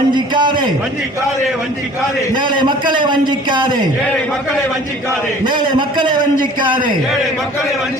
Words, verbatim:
வஞ்சிக்காதே வஞ்சிக்காதே வஞ்சிக்காதே ஏழை மக்களை வஞ்சிக்காதே ஏழை மக்களை வஞ்சிக்காதே ஏழை மக்களை வஞ்சிக்காதே ஏழை மக்களை